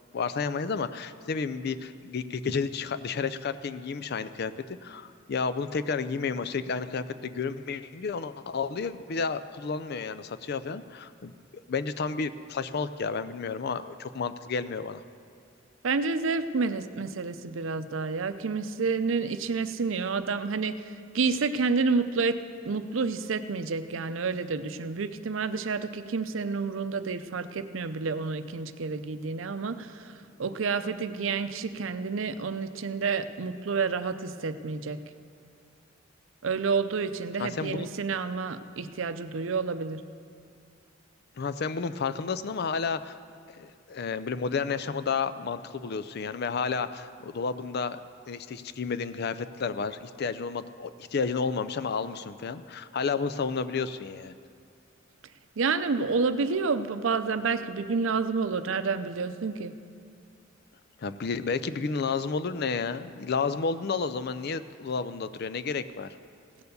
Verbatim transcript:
Varsayyamayız ama işte ne bileyim bir ge- gece çıkar- dışarı çıkarken giymiş aynı kıyafeti. Ya bunu tekrar giymeyeyim, sürekli aynı kıyafetle görünmeyeyim diye onu alıyor. Bir daha kullanmıyor yani, satıyor falan. Bence tam bir saçmalık ya, ben bilmiyorum ama çok mantıklı gelmiyor bana. Bence zevk meles- meselesi biraz daha ya. Kimisinin içine siniyor. Adam hani giyse kendini mutlu et- mutlu hissetmeyecek yani, öyle de düşün. Büyük ihtimal dışarıdaki kimsenin umurunda değil, fark etmiyor bile onu ikinci kere giydiğini, ama o kıyafeti giyen kişi kendini onun içinde mutlu ve rahat hissetmeyecek. Öyle olduğu için de Ha hep sen bunu yenisini alma ihtiyacı duyuyor olabilir. ha sen bunun farkındasın ama hala e, böyle modern yaşamı daha mantıklı buluyorsun yani, ve hala dolabında e, işte hiç giymediğin kıyafetler var. İhtiyacın olmadı, ihtiyacın olmamış ama almışsın falan. Hala bunu savunabiliyorsun yani. Yani olabiliyor bazen, belki bir gün lazım olur. Nereden biliyorsun ki? Ya bil- belki bir gün lazım olur, ne ya? Lazım olduğunda al o zaman, niye dolabında duruyor? Ne gerek var?